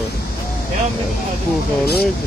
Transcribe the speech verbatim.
대한민국은 아주